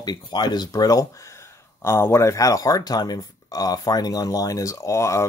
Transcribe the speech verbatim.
be quite as brittle. Uh, what I've had a hard time in, uh, finding online is uh,